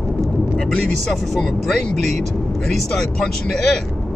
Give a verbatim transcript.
I believe he suffered from a brain bleed and he started punching the air.